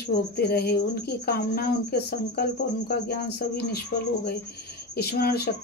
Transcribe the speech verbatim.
भोगते रहे। उनकी कामना, उनके संकल्प और उनका ज्ञान सभी निष्फल हो गए। स्मरण शक्ति